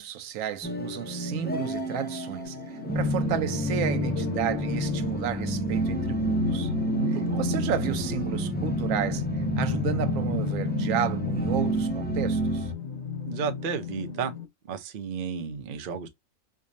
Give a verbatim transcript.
sociais usam símbolos e tradições para fortalecer a identidade e estimular respeito entre grupos. Você já viu símbolos culturais ajudando a promover diálogo em outros contextos? Já até vi, tá? Assim, em, em jogos